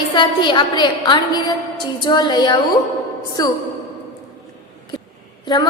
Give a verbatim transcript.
પૈસાથી આપણે અણગિનત ચીજો લઈ આવું શું?